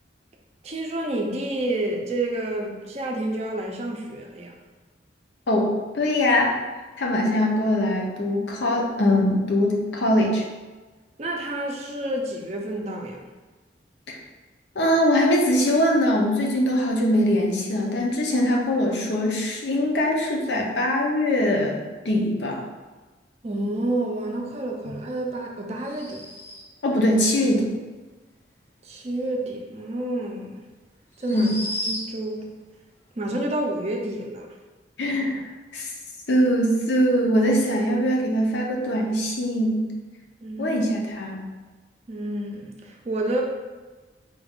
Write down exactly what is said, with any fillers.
听说你弟这个夏天就要来上学了呀？哦，对呀，他马上要过来读 col，嗯，读 college。那他是几月份到呀？嗯，我还没仔细问呢，我们最近都好久没联系了。但之前他跟我说是应该是在八月底吧？哦，哇，那快了快了，呃，八呃八月底，哦，不对，七月底。七月底，嗯，这马上嗯，就马上就到五月底了。素素，我在想要不要给他发个短信，问一下他。嗯，我的